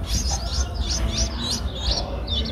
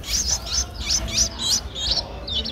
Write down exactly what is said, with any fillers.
(no speech)